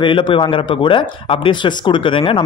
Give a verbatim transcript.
வெளியில் போய் வாங்குறப்ப கூட அப்படியே ஸ்ட்ரெஸ் கொடுக்குதுங்க. நம்ம